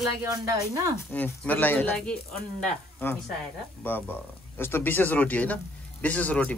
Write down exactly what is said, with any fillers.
लागि अन्डा हैन ए मेरो लागि लागि अन्डा मिसाएर बा बा यस्तो विशेष रोटी हैन विशेष रोटी